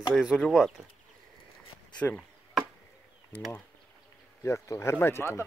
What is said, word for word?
заізолювати. Чим? Ну, як то? Герметиком.